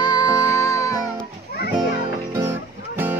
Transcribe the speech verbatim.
(no speech)